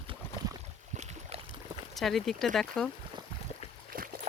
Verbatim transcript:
চারিদিকটা দেখো